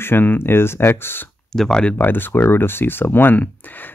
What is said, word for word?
is x divided by the square root of c sub one.